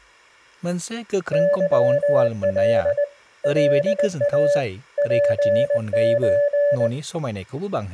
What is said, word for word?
मोनसे गोख्रों कम्पाउन्ड वाल मोन्नाया ओरैबायदि गोजोनथाव जाय रैखाथिनि अनगायैबो न'नि समायनायखौबो बांहोयो।